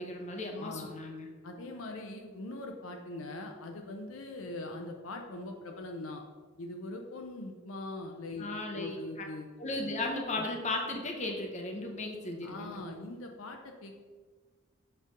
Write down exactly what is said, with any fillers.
அப்படிங்கிற மாரி ஆ. அம்மா சொன்னாங்க. அதே மாரி இன்னொரு பாட்டுங்க. அது வந்து அந்த பாட்டு ரொம்ப பிரபலம் தான். இது ஒரு பொன் மாலை மாலை அ பொழுது. பொழுது அந்த பாடல் பார்த்துருக்கேன், கேட்டுருக்கேன். ரெண்டுமே ஆ செஞ்சிருக்காங்க. இந்த பாட்ட கேக்